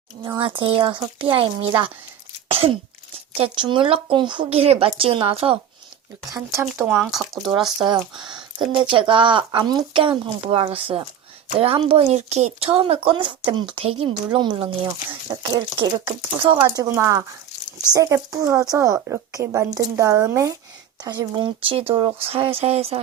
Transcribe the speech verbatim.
안녕하세요, 소피아입니다. 제가 주물럭공 후기를 마치고 나서 이렇게 한참 동안 갖고 놀았어요. 근데 제가 안 묻게 하는 방법을 알았어요. 한번 이렇게 처음에 꺼냈을 때 되게 물렁물렁해요. 이렇게 이렇게 이렇게 부숴가지고 막 세게 부숴서 이렇게 만든 다음에 다시 뭉치도록 살살살